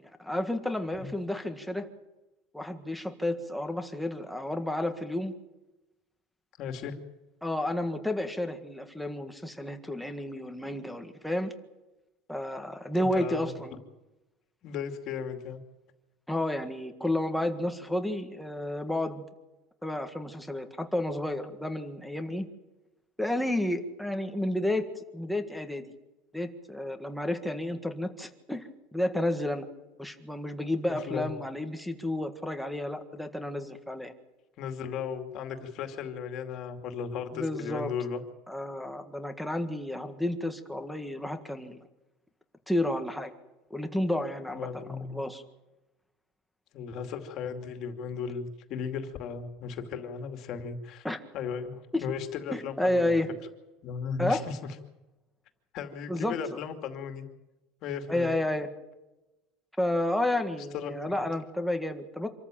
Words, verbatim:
عارف انت لما يبقى في مدخن شره، واحد بيشرب تلات او اربع سجاير او اربع علب في اليوم. ماشي. اه انا متابع شره للافلام والمسلسلات والانمي والمانجا والفام، فدي هوايتي ده اصلا. دايس جامد يعني. اه يعني كل ما بعد نفسي فاضي آه بقعد اتابع افلام ومسلسلات، حتى وانا صغير. ده من ايام ايه، بقالي يعني من بدايه بدايه اعدادي، بدايه آه لما عرفت يعني ايه انترنت. بدات انزل انا، مش مش بجيب بقى افلام افلام على اي بي سي اتنين واتفرج عليها، لا بدات انا انزل فعليا. تنزل بقى وعندك الفلاشة اللي مليانة ولا الهارد ديسك اليومين دول بالظبط. بقى. آه ده انا كان عندي هاردين تسك والله، الواحد كان طيره ولا حاجه، والاتنين ضاعوا يعني عامه او وال- باظوا. للأسف الحاجات دي اليومين دول illegal فمش هتكلم عنها، بس يعني أيوه أيوه بيشتري الأفلام ايوه قانوني على ايوه. فكرة. ها بيجيب بالظبط. الأفلام قانوني مية في ايوه المية. ايوه ايوه. فا اه يعني اشترك لا انا متابع جامد. طب